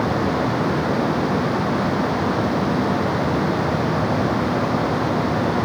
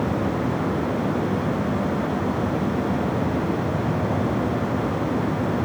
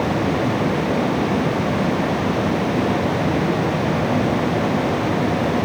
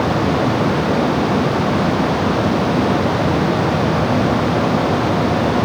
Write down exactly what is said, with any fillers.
(no speech)